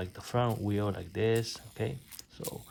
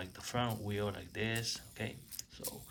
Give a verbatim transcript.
like the front wheel like this. Okay, so